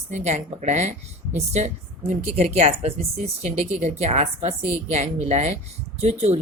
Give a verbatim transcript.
ने गैंग पकड़ा है। मिस्टर उनके घर के आसपास मिसेस शिंदे के घर के आसपास से एक गैंग मिला है जो चोरी